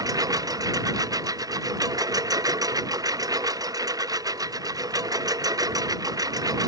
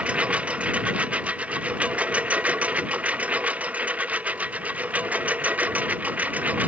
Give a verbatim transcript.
(no speech)